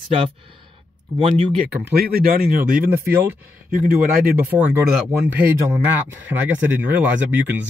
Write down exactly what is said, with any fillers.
stuff. When you get completely done and you're leaving the field, you can do what I did before and go to that one page on the map. And I guess I didn't realize it, but you can